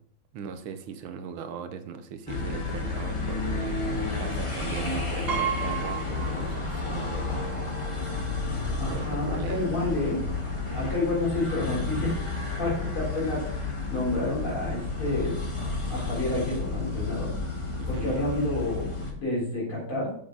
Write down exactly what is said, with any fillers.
No sé si son los jugadores, no sé si es el entrenador, porque acá igual, acá igual no se hizo la noticia, apenas nombraron a este a Javier Aguirre como entrenador, porque había habido desde Qatar